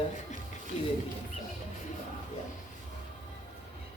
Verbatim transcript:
Chi vedi?